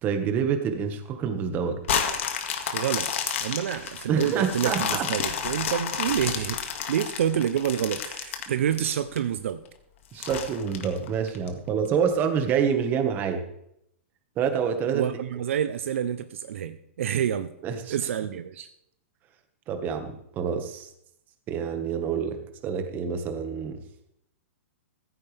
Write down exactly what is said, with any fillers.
تجربة الانشقاق المزدوج. غلط. اما انا في الاول قلت لك مزدوج انت ليه ليه اخترت الاجابه الغلط؟ تجربه الشق المزدوج. الشق المزدوج ماشي يا عم خلاص. هو السؤال مش جاي مش جاي معايا. ثلاثة او ثلاثة اتنين. هو زي الاسئله اللي انت بتسالها لي. يلا ماشي. اسالني يا باشا. طب يا عم خلاص، يعني انا اقول لك اسالك ايه مثلا.